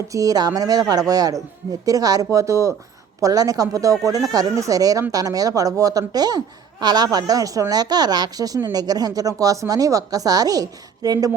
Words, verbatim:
వచ్చి రాముని మీద పడబోయాడు. నెత్తిరి కారిపోతూ పుల్లని కంపుతో కూడిన కరుణి శరీరం తన మీద పడబోతుంటే అలా పడడం ఇష్టం లేక రాక్షసుని నిగ్రహించడం కోసమని ఒక్కసారి రెండు